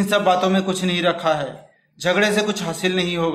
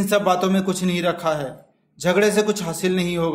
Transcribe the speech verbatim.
इन सब बातों में कुछ नहीं रखा है। झगड़े से कुछ हासिल नहीं होगा।